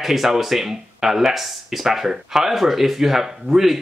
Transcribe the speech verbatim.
case I would say uh, less is better. However, if you have really